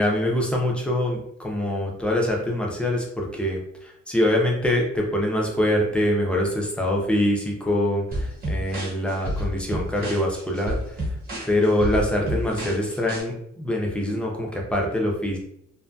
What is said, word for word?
A mí me gusta mucho como todas las artes marciales porque sí, obviamente te pones más fuerte, mejoras tu estado físico, eh, la condición cardiovascular, pero las artes marciales traen beneficios, no como que aparte de lo fí-